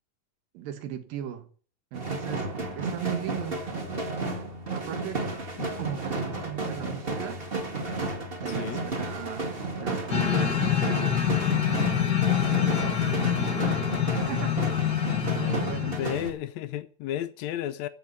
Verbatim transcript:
descriptivo. Entonces, está muy lindo. Aparte, como que le gusta mucho la música, le Sí. gusta la, la Ve, ve, es chévere, o sea.